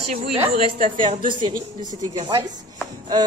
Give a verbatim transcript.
Chez vous, il vous reste à faire deux séries de cet exercice. Ouais. Euh,